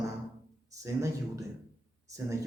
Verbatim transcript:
сина Юди, сина